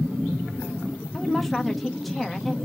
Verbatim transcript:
I would much rather take a chair at it.